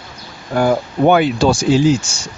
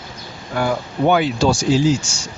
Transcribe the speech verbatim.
Uh, why those elites